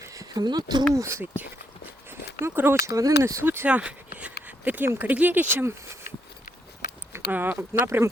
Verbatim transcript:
воно трусить. Ну, коротше, вони несуться таким кар'єрічем в напрямку